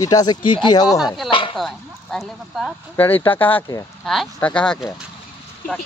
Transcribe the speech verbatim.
ईटा से की की है वो है पहले बताओ। ईटा कहाँ के है? ईटा कहाँ के